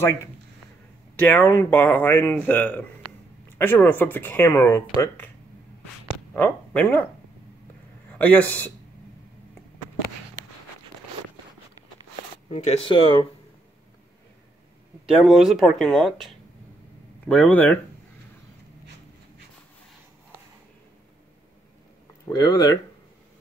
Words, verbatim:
like down behind the. Actually, I'm gonna flip the camera real quick. Oh, maybe not. I guess. Okay, so down below is the parking lot. Way over there. Way over there.